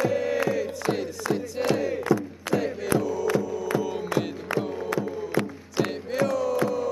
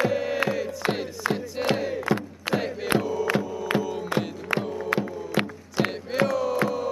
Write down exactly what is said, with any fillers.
see the city. Take me home in the road. Take me home.